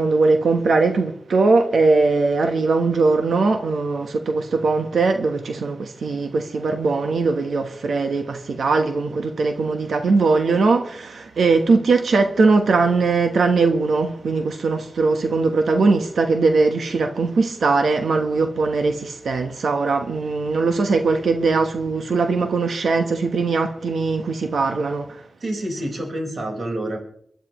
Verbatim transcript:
quando vuole comprare tutto eh, arriva un giorno eh, sotto questo ponte dove ci sono questi, questi barboni, dove gli offre dei pasti caldi, comunque tutte le comodità che vogliono, e tutti accettano tranne, tranne uno, quindi questo nostro secondo protagonista che deve riuscire a conquistare, ma lui oppone resistenza. Ora mh, non lo so se hai qualche idea su, sulla prima conoscenza, sui primi attimi in cui si parlano. Sì, sì, sì, ci ho pensato allora.